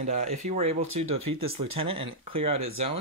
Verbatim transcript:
And uh, if you were able to defeat this lieutenant and clear out his zone,